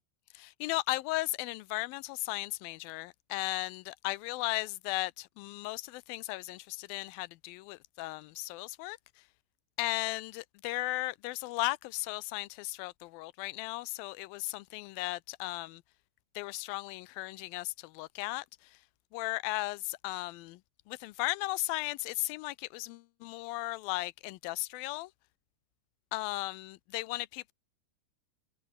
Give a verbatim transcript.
You know, I was an environmental science major, and I realized that most of the things I was interested in had to do with um, soils work. And there, there's a lack of soil scientists throughout the world right now. So it was something that um, they were strongly encouraging us to look at. Whereas um, with environmental science, it seemed like it was more like industrial. Um, they wanted people